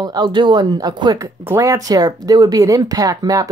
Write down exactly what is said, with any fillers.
I'll do an, a quick glance here. There would be an impact map